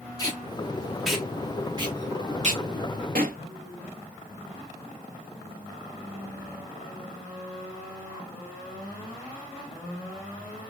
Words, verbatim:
(no speech)